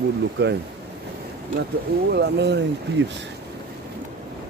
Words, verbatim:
Good looking. Not all of my peeps.